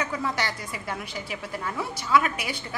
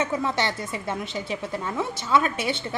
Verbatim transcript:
కుర్మా తయారు చేసే విధానం షేర్ చేయబోతున్నాను. చాలా టేస్ట్గా